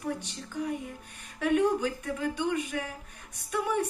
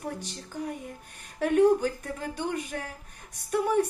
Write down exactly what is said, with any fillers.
почекає, любить тебе дуже, стомився.